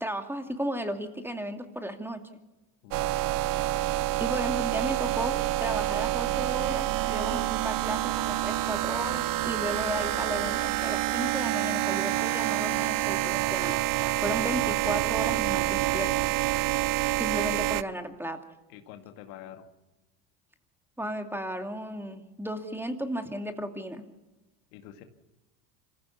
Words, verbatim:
trabajos así como de logística en eventos por las noches. Y por ejemplo, un día me tocó trabajar a las ocho horas, luego me fui para clase como tres, cuatro horas y luego de ahí para el evento hasta las cinco de la mañana. O sea, yo ese día no dormí absolutamente nada. Fueron veinticuatro horas y más despierta, simplemente por ganar plata. ¿Y cuánto te pagaron? Bueno, me pagaron doscientos más cien de propina. ¿Y tú sí?